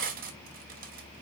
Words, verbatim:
(no speech)